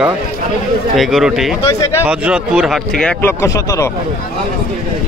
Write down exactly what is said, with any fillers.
এই গরুটি হযরতপুর হাট থেকে এক লক্ষ সতেরো।